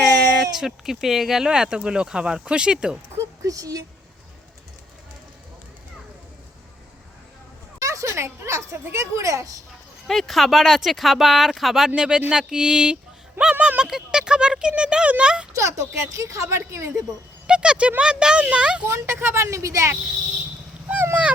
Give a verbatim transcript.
ছুটকি পেয়ে গেল এতগুলো খাবার, খুশি তো? খুব খুশি। আসো না একটু রাস্তা থেকে ঘুরে আসি। এই খাবার আছে, খাবার খাবার নেবেন নাকি? মা মা আমাকে একটা খাবার কিনে দাও না। চ তোকে আজকে খাবার কিনে দেবো। ঠিক আছে মা, দাও না। কোনটা খাবার নিবি দেখ।